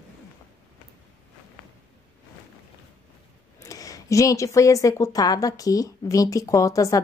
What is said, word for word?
Gente, foi executada aqui vinte cotas a